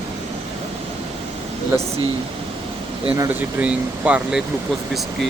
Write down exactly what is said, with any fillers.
lassi, energy drink, Parle glucose biscuit,